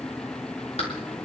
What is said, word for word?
(no speech)